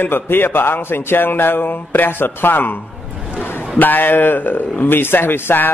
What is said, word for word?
và phía bà ông sinh chân đâu pre sợt thầm đại vì sao vì sao